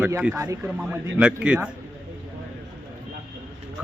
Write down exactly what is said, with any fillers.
या कार्यक्रमामध्ये नक्कीच